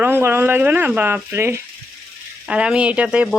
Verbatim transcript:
গরম গরম লাগবে না বাপরে। আর আমি এটাতে